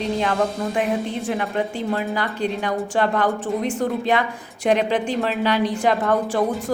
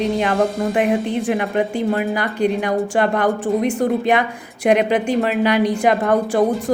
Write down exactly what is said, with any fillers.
કેરીની આવક નોંધાઈ હતી, જેના પ્રતિ મણના કેરીના ઊંચા ભાવ ચોવીસો રૂપિયા, જ્યારે પ્રતિ મણના નીચા ભાવ ચૌદસો